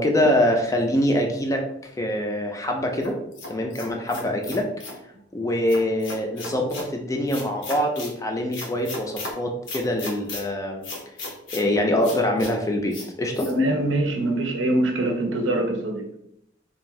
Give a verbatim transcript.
كده خليني اجيلك آه، حبة كده، تمام، كمان حبة اجيلك ونظبط الدنيا مع بعض وتعلمني شوية وصفات كده لل آه، يعني اقدر اعملها في البيت. قشطة. تمام، ماشي، مفيش أي مشكلة، في انتظارك يا صديقي.